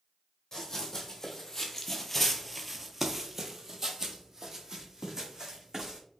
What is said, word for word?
(no speech)